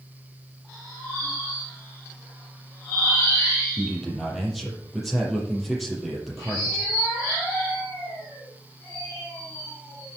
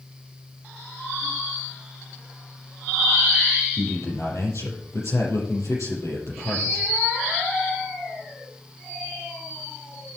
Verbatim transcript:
Edie did not answer, but sat looking fixedly at the carpet.